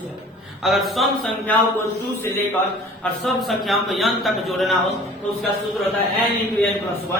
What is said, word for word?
अगर सम संख्याओं को शुरू से लेकर और सब संख्याओं को n तक जोड़ना हो तो उसका सूत्र होता है n into N plus one.